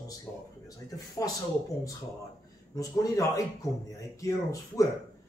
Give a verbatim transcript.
ons slaap gewees. Hy het 'n vashou op ons gehad. En ons kon nie daar uitkom nie. Hy keer ons voor.